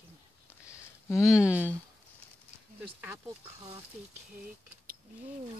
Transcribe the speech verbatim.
Mmm. There's apple coffee cake. Ooh.